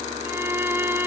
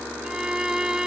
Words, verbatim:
(no speech)